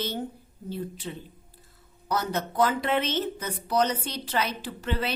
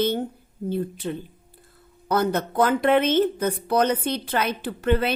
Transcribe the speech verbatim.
being neutral. On the contrary, this policy tried to prevent